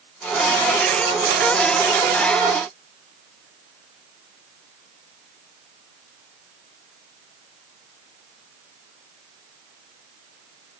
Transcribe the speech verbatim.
(no speech)